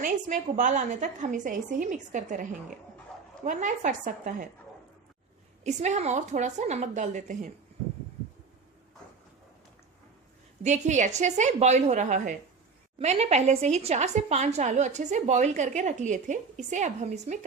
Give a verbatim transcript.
इसमें एक उबाल आने तक हम इसे ऐसे ही मिक्स करते रहेंगे, वरना ये फट सकता है। इसमें हम और थोड़ा सा नमक डाल देते हैं। देखिए ये अच्छे से बॉईल हो रहा है। मैंने पहले से ही चार से पांच आलू अच्छे से बॉईल करके रख लिए थे। इसे अब हम इसमें